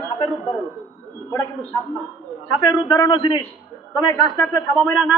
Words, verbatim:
সাপের রূপ ধরানো, ওটা কিন্তু সাপ না, সাপের রূপ ধরানো জিনিস। তবে গাছটাতে থাবা মেরা না